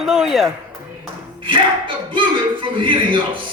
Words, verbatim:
Hallelujah. Kept the bullet from hitting us.